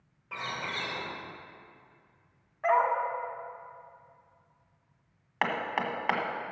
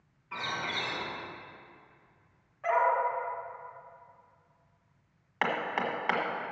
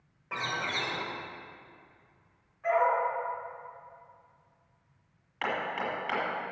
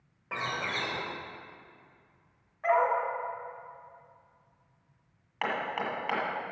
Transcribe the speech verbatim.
(no speech)